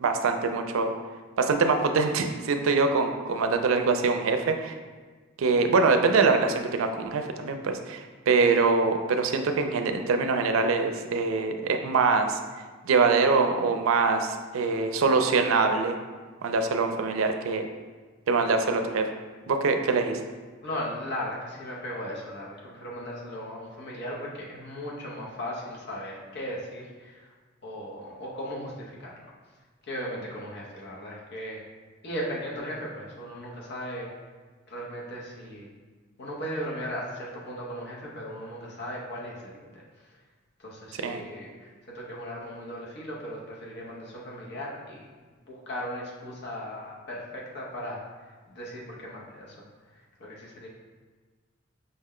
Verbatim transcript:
bastante, mucho, bastante más potente, siento yo, con, con mandándole algo así a un jefe, que, bueno, depende de la relación que tengas con un jefe también, pues, pero, pero siento que en, en términos generales eh, es más llevadero o más eh, solucionable mandárselo a un familiar que, que mandárselo a tu jefe. ¿Vos qué, qué elegís? No, la verdad que sí me pego a eso, la verdad que prefiero mandárselo a un familiar porque es mucho más fácil saber qué decir o, o cómo justificarlo. Que obviamente como jefe, la verdad es que, y dependiendo del jefe, pues uno nunca sabe realmente si, uno puede bromear hasta cierto punto con un jefe, pero uno nunca sabe cuál es el límite. Entonces Sí, sí, siento que es un arma muy doble filo, pero preferiría mandarse a un familiar y buscar una excusa perfecta para decir por qué mandé eso. Creo que sí sería